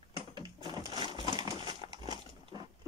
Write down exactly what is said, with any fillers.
(no speech)